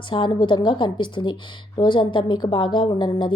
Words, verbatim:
సానుభూతంగా కనిపిస్తుంది. రోజంతా మీకు బాగా ఉండనున్నది.